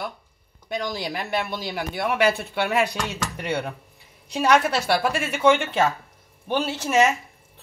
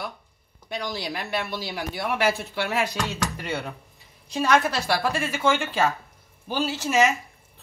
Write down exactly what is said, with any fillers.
Ben onu yemem, ben bunu yemem diyor ama ben çocuklarıma her şeyi yedirtiyorum. Şimdi arkadaşlar patatesi koyduk ya. Bunun içine